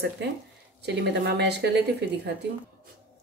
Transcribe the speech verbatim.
सकते हैं। चलिए मैं तमाम मैश कर लेती हूँ, फिर दिखाती हूँ।